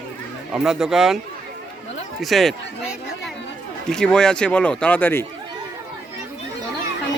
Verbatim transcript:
আপনার দোকান কিসের? কি কি বই আছে বলো তাড়াতাড়ি।